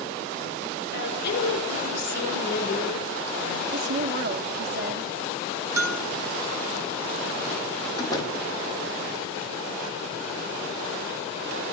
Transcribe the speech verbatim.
See what you do. This new world, he said.